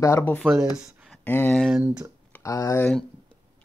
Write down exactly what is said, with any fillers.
compatible for this, and I